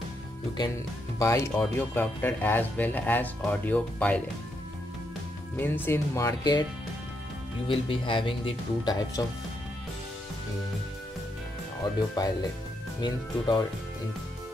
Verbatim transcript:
You can buy Audio Crafter as well as Audio Pilot. Means in market you will be having the two types of um, Audio Pilot. Means two